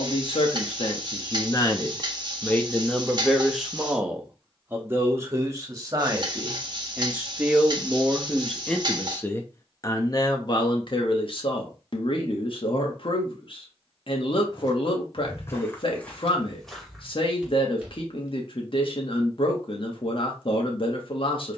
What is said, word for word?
All these circumstances united made the number very small of those whose society, and still more whose intimacy, I now voluntarily sought. Readers or approvers, and looked for little practical effect from it, save that of keeping the tradition unbroken of what I thought a better philosophy.